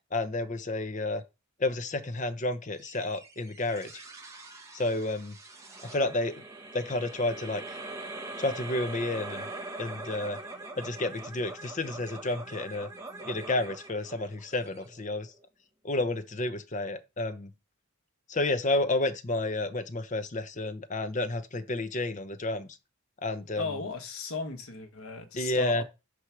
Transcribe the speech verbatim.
and there was a uh, there was a second-hand drum kit set up in the garage. So um, I feel like they they kind of tried to like try to reel me in and and, uh, and just get me to do it. Because as soon as there's a drum kit in a in a garage for someone who's seven, obviously I was all I wanted to do was play it. Um, so yes, yeah, so I, I went to my uh, went to my first lesson and learned how to play Billie Jean on the drums. And um, oh, what a song to, uh, to yeah, start.